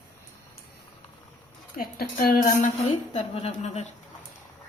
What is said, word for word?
একটা একটা রান্না করি, তারপর আপনাদের